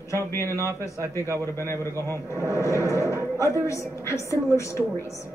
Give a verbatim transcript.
Trump being in office, I think I would have been able to go home. Others have similar stories.